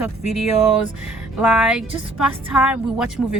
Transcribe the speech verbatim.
TikTok videos, like just pass time. We watch movie